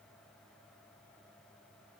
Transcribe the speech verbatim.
(no speech)